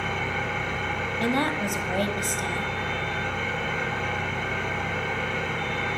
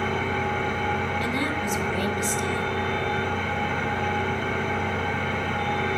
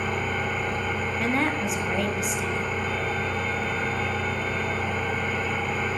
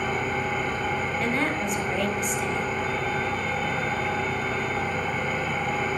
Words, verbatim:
And that was a great mistake.